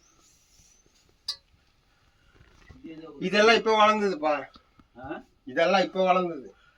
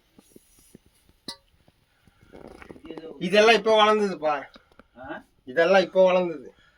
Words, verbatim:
இதெல்லாம் இப்போ வளர்ந்ததுப்பா, இதெல்லாம் இப்போ வளர்ந்தது.